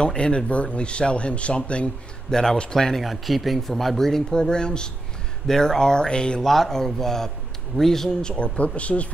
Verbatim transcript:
Don't inadvertently sell him something that I was planning on keeping for my breeding programs. There are a lot of uh, reasons or purposes